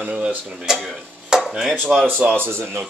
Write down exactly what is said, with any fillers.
I know that's going to be good. Now, enchilada sauce isn't no